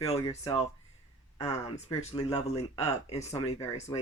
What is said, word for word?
feel yourself um, spiritually leveling up in so many various ways.